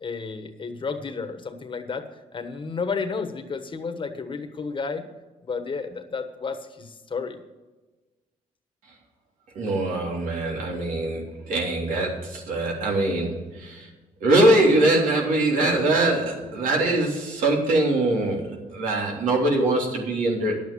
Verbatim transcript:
a, a drug dealer or something like that, and nobody knows because he was like a really cool guy. But yeah, that, that was his story. Wow, man. I mean, dang, that's, uh, I mean, really, that, I mean, that, that, that is something that nobody wants to be under